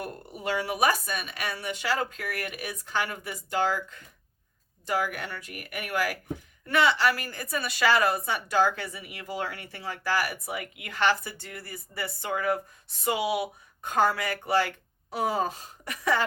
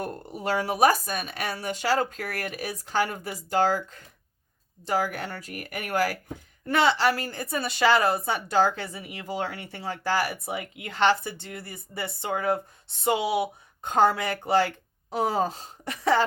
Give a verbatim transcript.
learn the lesson. And the shadow period is kind of this dark, dark energy. Anyway, not, I mean, it's in the shadow. It's not dark as in evil or anything like that. It's like you have to do these, this sort of soul karmic, like, ugh,